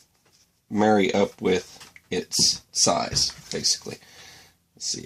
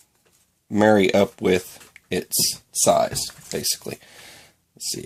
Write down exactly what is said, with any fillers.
marry up with its size, basically. Let's see.